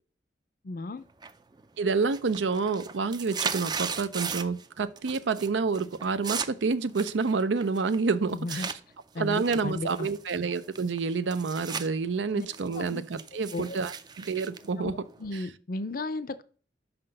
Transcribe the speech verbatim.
ஆமா. இதெல்லாம் கொஞ்சம் வாங்கி வச்சுக்கணும். அப்பப்ப கொஞ்சம் கத்தியே பார்த்தீங்கன்னா, ஒரு ஆறு மாசத்துல தேஞ்சு போச்சுன்னா, மறுபடியும் ஒண்ணு வாங்கிரணும். அப்பதாங்க கண்டிப்பா, நம்ம கண்டிப்பா. சமையல் வேலையது கொஞ்சம் எளிதா மாறுது. இல்லன்னு வச்சுக்கோங்களேன், அந்த கத்திய இப்போ போட்டு அறுத்துக்கிட்டே இருப்போம். நமக்கு வெங்காயம், தக்